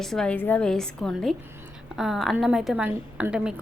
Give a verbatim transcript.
వైజ్గా వేసుకోండి. అన్నం అయితే మన్ అంటే మీకు